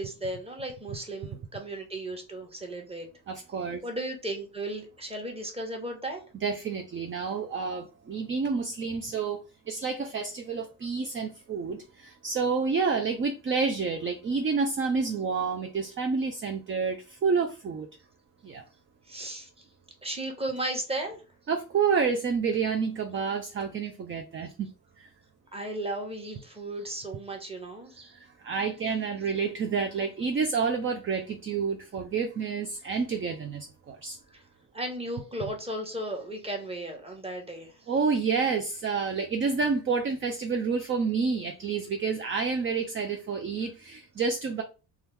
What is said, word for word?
is there, no, like Muslim community used to celebrate. Of course. What do you think? Will shall we discuss about that? Definitely. Now, uh, me being a Muslim, so it's like a festival of peace and food. So, yeah, like with pleasure. Like Eid in Assam is warm, it is family centered, full of food. Yeah. Sheer kurma is there. Of course. And biryani kebabs, how can you forget that? I love Eid food so much, you know. I can uh, relate to that. Like Eid is all about gratitude, forgiveness, and togetherness, of course. And new clothes also we can wear on that day. Oh yes, uh, like it is the important festival rule for me at least because I am very excited for Eid just to buy.